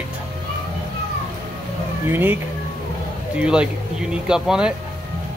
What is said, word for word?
Unique? Do you like unique up on it?